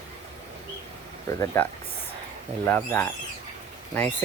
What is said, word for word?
for the ducks. They love that. Nice